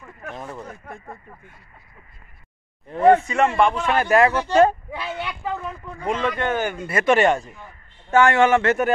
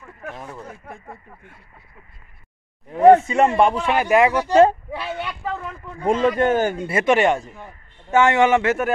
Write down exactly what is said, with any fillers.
এসেছিলাম বাবুর সঙ্গে দেখা করতে, বললো যে ভেতরে আছে, তা আমি ভাবলাম ভেতরে